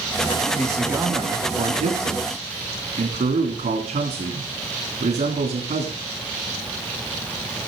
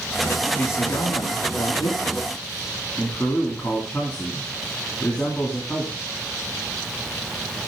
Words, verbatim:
A cigar, like this, in Peru called chansu, resembles a pheasant.